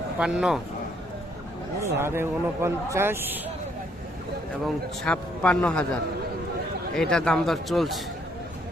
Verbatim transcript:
ছাপ্পান্ন, সাড়ে উনপঞ্চাশ এবং ছাপ্পান্ন হাজার, এইটা দাম দর চলছে।